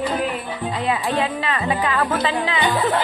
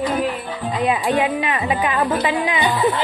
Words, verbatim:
Ayan, ayan na. Nagkaabutan na.